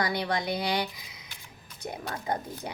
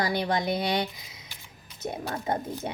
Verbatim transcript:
आने वाले हैं। जय माता दी जय।